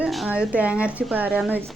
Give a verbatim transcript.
തേങ്ങ അരച്ച് പാരാന്ന് വെച്ച്